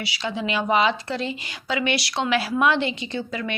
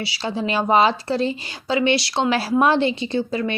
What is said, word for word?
परमेश्वर का धन्यवाद करें, परमेश्वर को महिमा दें, क्योंकि परमेश्वर